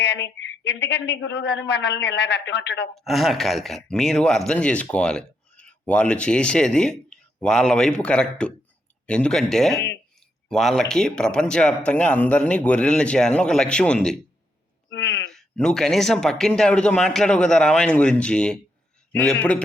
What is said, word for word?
అని ఎందుకండి గురువు గారు మనల్ని ఎలా రెచ్చగొట్టడం? ఆహా కాదు కాదు, మీరు అర్థం చేసుకోవాలి వాళ్ళు చేసేది వాళ్ళ వైపు కరెక్ట్. ఎందుకంటే వాళ్ళకి ప్రపంచవ్యాప్తంగా అందరినీ గొర్రెల్ని చేయాలని ఒక లక్ష్యం ఉంది. నువ్వు కనీసం పక్కింటి ఆవిడతో మాట్లాడవు కదా రామాయణం గురించి. నువ్వు ఎప్పుడు